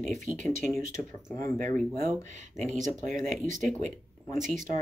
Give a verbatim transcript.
If he continues to perform very well, then he's a player that you stick with. Once he starts